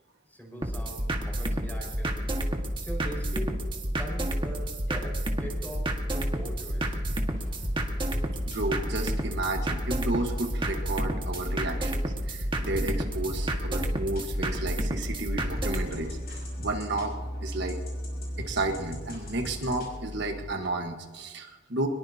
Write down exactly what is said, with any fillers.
Simple sound, open A I building. So basically, kind of uh, get off to go to it. Bro, just imagine if those could record our reactions. They'd expose our mood swings like C C T V documentaries. One knock is like excitement, and next knock is like annoyance. Do